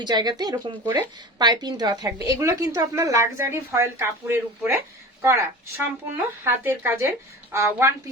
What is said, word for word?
এই জায়গাতে এরকম করে পাইপিং দেওয়া থাকবে। এগুলো কিন্তু আপনার লাক্সারি ফয়েল কাপড়ের উপরে করা, সম্পূর্ণ হাতের কাজের ওয়ান পিস